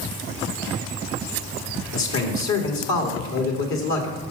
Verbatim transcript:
The string of servants followed, loaded with his luggage.